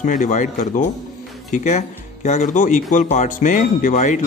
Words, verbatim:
में डिवाइड कर दो, ठीक है, क्या कर दो, इक्वल पार्ट्स में डिवाइड